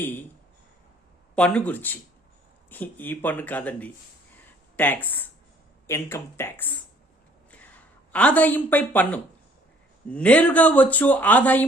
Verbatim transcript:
ఈ పన్ను గురించి, ఈ పన్ను కాదండి, ట్యాక్స్, ఇన్కమ్ ట్యాక్స్. ఆదాయంపై పన్ను నేరుగా వచ్చు ఆదాయం